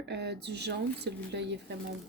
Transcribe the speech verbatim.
euh, du jaune. Celui-là, il est vraiment